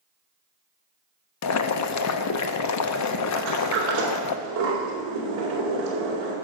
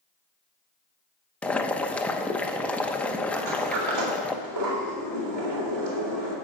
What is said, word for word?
(no speech)